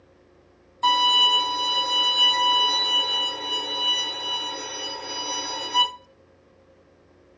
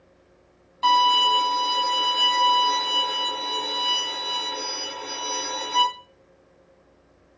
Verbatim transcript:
(no speech)